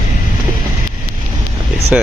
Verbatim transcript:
দেখছেন